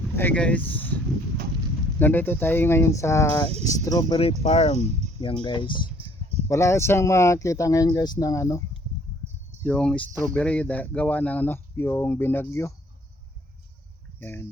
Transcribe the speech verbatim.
Hey guys, nandito tayo ngayon sa strawberry farm. Yan guys, wala siyang makita ngayon guys ng ano, yung strawberry gawa ng ano, yung binagyo. Yan.